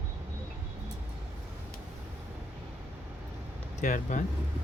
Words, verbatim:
ત્યારબાદ